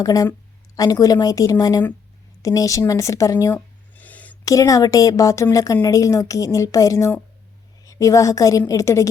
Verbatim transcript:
ആകണം. അനുകൂലമായ തീരുമാനം, ദിനേശൻ മനസ്സിൽ പറഞ്ഞു. കിരൺ ആവട്ടെ ബാത്റൂമിലെ കണ്ണടിയിൽ നോക്കി നിൽപ്പായിരുന്നു. വിവാഹകാര്യം എടുത്തിടുക